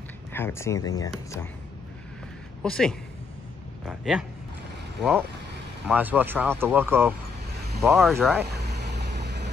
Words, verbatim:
Haven't seen anything yet, so we'll see. But yeah, well, might as well try out the local bars, right?